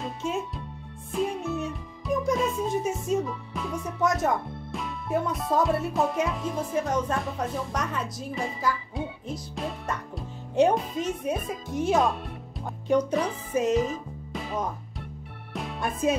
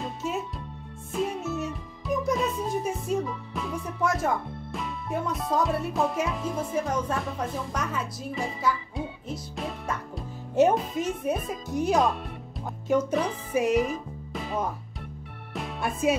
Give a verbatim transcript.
o quê? Cianinha. E um pedacinho de tecido que você pode, ó, ter uma sobra ali qualquer e você vai usar para fazer um barradinho, vai ficar um espetáculo. Eu fiz esse aqui, ó, que eu trancei, ó, a cianinha.